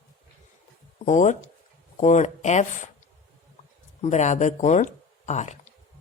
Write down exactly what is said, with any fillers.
और कोण F बराबर कोण R।